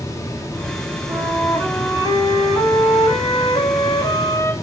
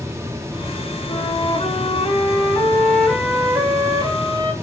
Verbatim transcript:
(no speech)